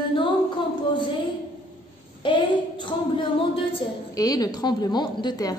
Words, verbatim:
Le nom composé est tremblement de terre. Et le tremblement de terre.